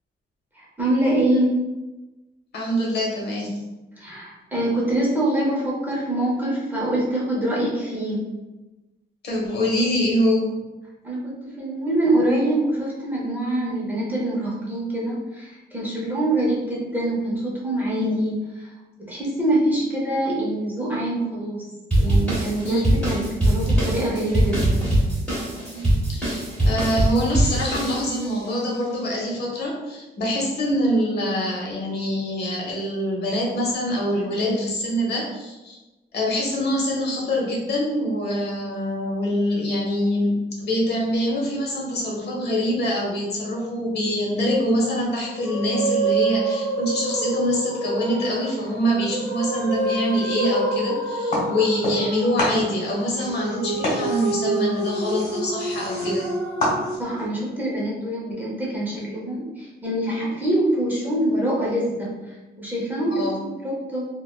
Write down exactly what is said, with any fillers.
عاملة ايه؟ الحمد لله تمام. آه كنت لسه والله بفكر في موقف فقلت اخد رأيك فيه. طب قوليلي ايه هو؟ انا كنت في المول من قريب وشفت مجموعة من البنات المراهقين كده. كان شكلهم غريب جدا وكان صوتهم عالي، وتحسي مفيش كده يعني ذوق عام خلاص، يعني كان بجد كانوا بيتصرفوا بطريقة غريبة جدا. آه هو انا الصراحه ملاحظه الموضوع ده برضو بقالي فتره. بحس ان ال يعني البنات مثلا او الولاد في السن ده. آه بحس ان هو سن خطر جدا و وال يعني بيتم بيعملوا فيه مثلا تصرفات غريبة أو بيتصرفوا بيندرجوا مثلا تحت الناس اللي هي كنتش شخصيتهم لسه اتكونت قوي، فهم بيشوفوا مثلا ده بيعمل ايه أو كده وبيعملوه عادي، أو مثلا ما عندهمش فكرة عن المسمى ان ده غلط ده صح أو كده. صح، انا شفت البنات دول بجد كان شكلهم يعني ح- في في وشهم براءة لسه، وشايفاهم اه، لابسين كروب توب